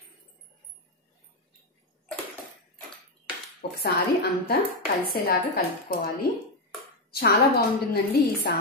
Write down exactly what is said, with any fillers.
ఒకసారి అంతా కలిసేలాగా కలుపుకోవాలి. చాలా బాగుంటుందండి ఈ సాంబార్.